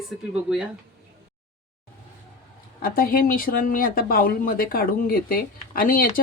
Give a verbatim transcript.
Recipe बघूया। आता हे मिश्रण मी आता बाउलमध्ये काढून घेते आणि याच्या